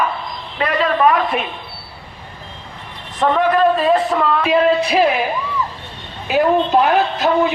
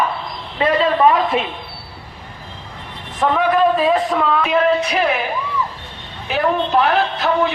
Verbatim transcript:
બે હજાર બાર થી સમગ્ર દેશમાં અત્યારે છે એવું ભારત થવું